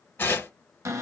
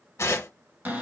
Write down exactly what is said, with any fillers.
(no speech)